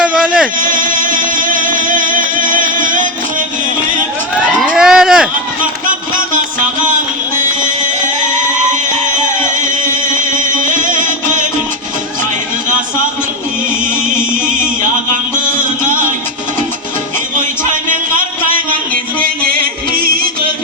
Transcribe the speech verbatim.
वाले ये